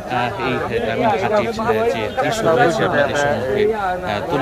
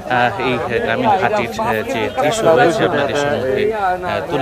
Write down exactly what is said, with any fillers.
এই গ্রামীণ হাটের যে দৃশ্য রয়েছে আপনাদের সম্মুখে তুলে